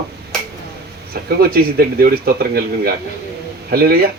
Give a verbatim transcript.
చక్కగా వచ్చేసిద్దండి. దేవుడి స్తోత్రం కలిగింది కాక. హల్లెలూయా.